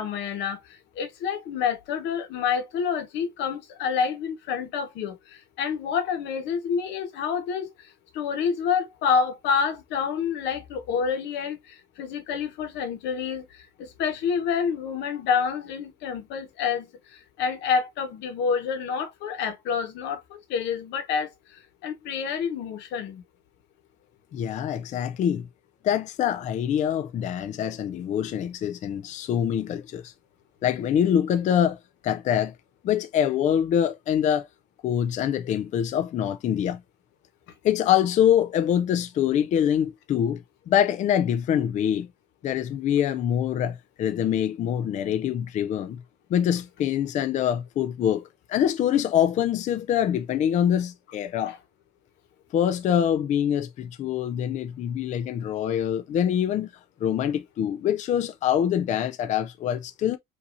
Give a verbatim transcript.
Ramayana. It's like method mythology comes alive in front of you. And what amazes me is how these stories were pa- passed down like orally and physically for centuries, especially when women danced in temples as an act of devotion, not for applause, not for stages, but as and prayer in motion. Yeah, exactly. That's the idea of dance as a devotion exists in so many cultures. Like when you look at the Kathak, which evolved uh, in the courts and the temples of North India. It's also about the storytelling too, but in a different way. That is, we are more rhythmic, more narrative driven with the spins and the footwork. And the stories often shift uh, depending on this era. First, uh, being a spiritual, then it will be like an royal, then even romantic too, which shows how the dance adapts while still